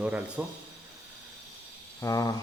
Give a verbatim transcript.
door also. Uh,